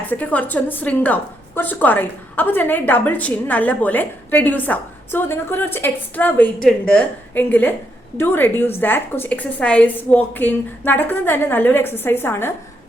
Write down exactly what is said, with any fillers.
ഒക്കെ കുറച്ചൊന്ന് ശ്രിങ്ക് ആവും, കുറച്ച് കുറയും. അപ്പൊ തന്നെ ഡബിൾ ചിൻ നല്ലപോലെ റെഡ്യൂസ് ആവും. സോ നിങ്ങൾക്ക് കുറച്ച് എക്സ്ട്രാ വെയിറ്റ് ഉണ്ട് എങ്കിൽ ഡു റെഡ്യൂസ് ദാറ്റ്. കുറച്ച് എക്സസൈസ്, വാക്കിംഗ്, നടക്കുന്നത് തന്നെ നല്ലൊരു എക്സസൈസ് ആണ്.